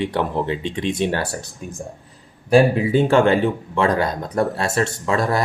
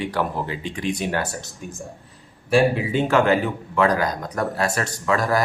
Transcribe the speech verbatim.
कम हो गए, decrease in assets, these are. Then building का वैल्यू बढ़ रहा है, मतलब एसेट्स बढ़ रहा है